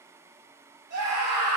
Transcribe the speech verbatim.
(no speech)